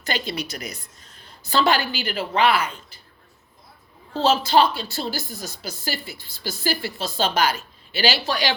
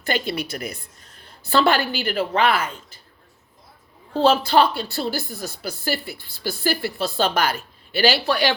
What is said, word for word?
taking me to this. Somebody needed a ride. Who I'm talking to, this is a specific, specific for somebody. It ain't for everybody.